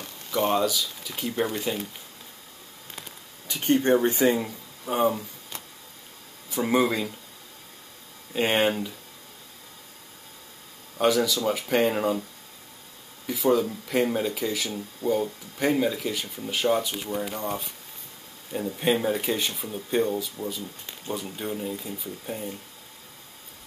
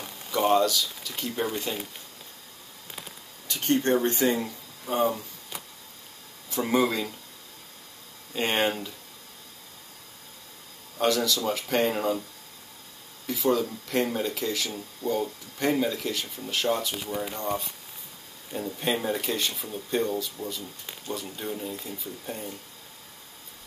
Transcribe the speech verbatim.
gauze to keep everything to keep everything um, from moving, and I was in so much pain, and on before the pain medication, well, the pain medication from the shots was wearing off, and the pain medication from the pills wasn't wasn't doing anything for the pain.